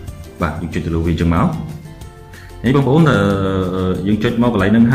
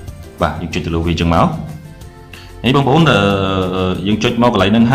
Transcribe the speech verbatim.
បាទយើងចុចទៅលើវាចឹងមកនេះបងប្អូនយើងចុចមកកន្លែងហ្នឹង